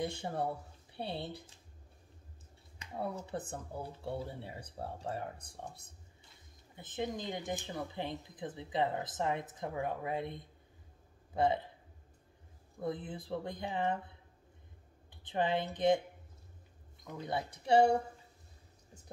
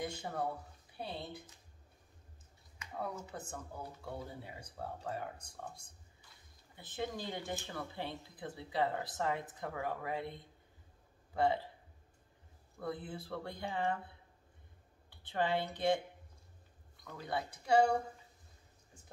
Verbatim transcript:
additional paint, or we'll put some old gold in there as well by Artist Loves. I shouldn't need additional paint because we've got our sides covered already, but we'll use what we have to try and get where we like to go.